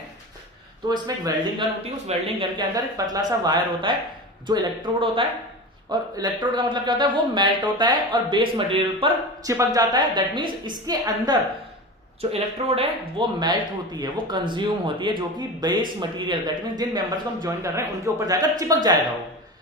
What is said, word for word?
तो इसमें एक वेल्डिंग गन होती है, उस वेल्डिंग गन के अंदर एक पतला सा वायर होता है जो इलेक्ट्रोड होता है, और इलेक्ट्रोड का मतलब क्या होता है, वो मेल्ट होता है और बेस मटेरियल पर चिपक जाता है। दैट मींस इसके अंदर जो इलेक्ट्रोड है वो मेल्ट होती है, वो कंज्यूम होती है, जो कि base material that means Jin members को हम ज्वाइन कर रहे हैं उनके ऊपर जाकर चिपक जाएगा वो।